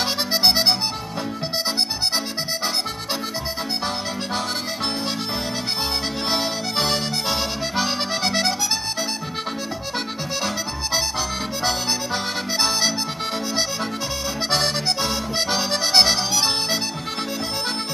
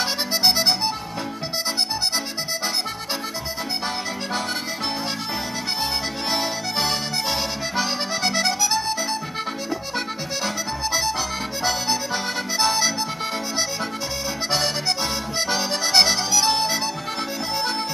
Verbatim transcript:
(no speech)